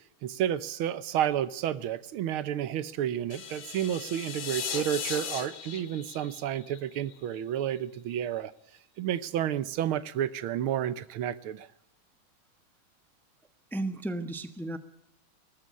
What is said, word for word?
Instead of si- siloed subjects, imagine a history unit that seamlessly integrates literature, art, and even some scientific inquiry related to the era. It makes learning so much richer and more interconnected. Interdisciplinary.